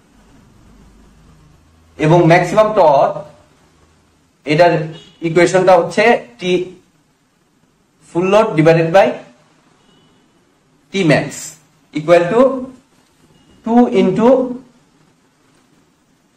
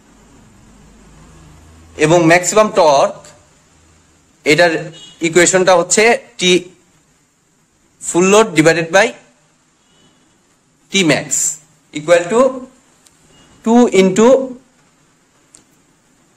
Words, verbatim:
এবং maximum torque এটার ইকুয়েশনটা হচ্ছে টি full load divided by T max equal to two into